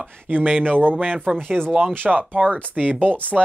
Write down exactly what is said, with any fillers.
You may know Roboman from his Longshot parts, the bolt sled,